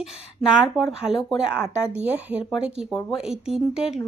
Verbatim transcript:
নাড়ার পর ভালো করে আটা দিয়ে এরপরে কি করব, এই তিনটে